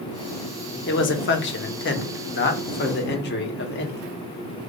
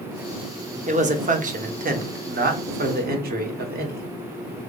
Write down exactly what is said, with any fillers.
It was a function intended not for the injury of any.